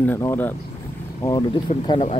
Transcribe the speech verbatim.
and all that, all the different kind of